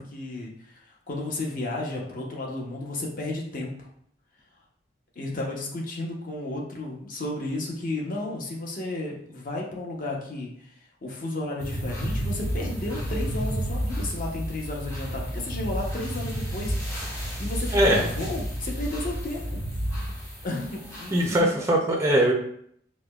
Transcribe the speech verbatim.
que quando você viaja para outro lado do mundo, você perde tempo. Ele estava discutindo com o outro sobre isso, que não, se você vai para um lugar que o fuso horário é diferente, você perdeu três horas da sua vida se lá tem três horas adiantado. Porque você chegou lá três horas depois e você É, ficou, você perdeu seu tempo. e foi, foi- foi- é,